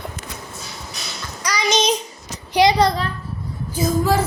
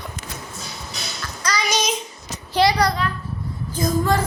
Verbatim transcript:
आणि हे बघा झुमर